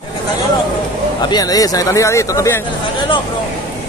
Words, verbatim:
Está bien, le dicen, está ligadito, está bien.